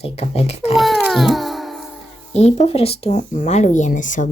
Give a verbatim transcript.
tutaj kawałek kartki i po prostu malujemy sobie